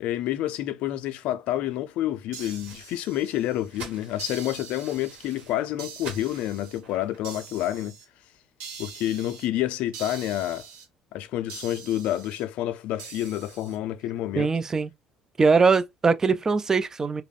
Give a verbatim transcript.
É, e mesmo assim, depois do acidente fatal, ele não foi ouvido. Ele, dificilmente ele era ouvido, né? A série mostra até um momento que ele quase não correu, né, na temporada pela McLaren, né? Porque ele não queria aceitar, né, a, as condições do, da, do chefão da, da F I A, né, da Fórmula um naquele momento. Sim, sim. Que era aquele francês, que se eu não me